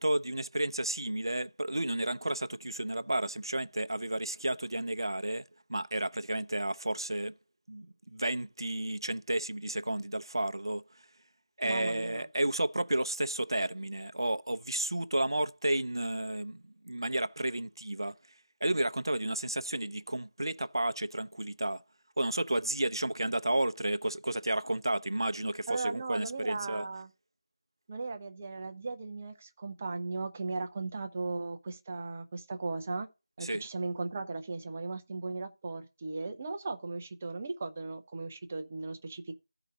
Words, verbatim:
fatto di un'esperienza simile, lui non era ancora stato chiuso nella bara, semplicemente aveva rischiato di annegare, ma era praticamente a forse venti centesimi di secondi dal fardo, e, e usò proprio lo stesso termine, ho, ho vissuto la morte in, in maniera preventiva, e lui mi raccontava di una sensazione di completa pace e tranquillità. Oh, non so, tua zia, diciamo, che è andata oltre, cosa, cosa ti ha raccontato? Immagino che fosse allora, comunque no, un'esperienza... Era... Non era mia zia, era la zia del mio ex compagno che mi ha raccontato questa, questa cosa, sì. Che ci siamo incontrati, alla fine siamo rimasti in buoni rapporti, e non lo so come è uscito, non mi ricordo come è uscito nello specifico